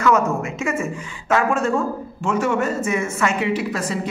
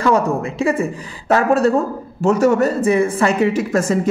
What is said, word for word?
খাওয়াতে হবে, ঠিক আছে। তারপরে দেখো বলতে হবে যে সাইকিয়াট্রিক পেশেন্টকে